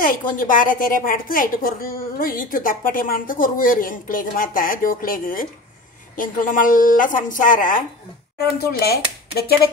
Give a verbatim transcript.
கொஞ்சம் பார தெரிய படுத்து ஐட்டு பொருள் ஈட்டு தப்பட்டே மானது கொருவேறு எங்களுக்கு மாத்தா ஜோக்லேகு எங்களுக்கு நல்லா சம்சார துள்ளே வெச்ச